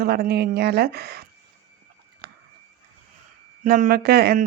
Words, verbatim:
പറഞ്ഞു കഴിഞ്ഞാൽ നമുക്ക് എന്താ